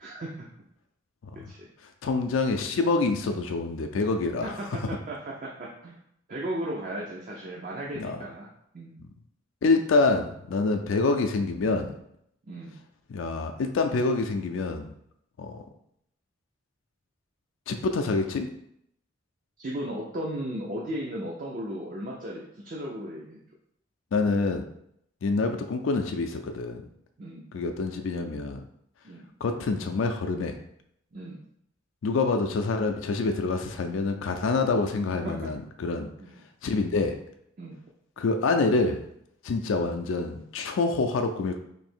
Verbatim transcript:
어, 그치. 통장에 십억이 있어도 좋은데 백억이라. 백억으로 봐야지, 사실. 만약이니까. 음, 일단 나는 백억이 생기면, 음, 야, 일단 백억이 생기면, 어, 집부터 사겠지? 집은 어떤, 어디에 있는 어떤 걸로, 얼마짜리, 구체적으로 얘기해줘. 나는 옛날부터 꿈꾸는 집이 있었거든. 음, 그게 어떤 집이냐면, 음, 겉은 정말 허름해. 음, 누가 봐도 저 사람이 저 집에 들어가서 살면은 가난하다고 생각할 만한 그런 음, 집인데, 음. 그 안에를 진짜 완전 초호화로 꾸밀 거야.